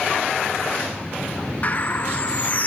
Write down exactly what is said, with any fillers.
(no speech)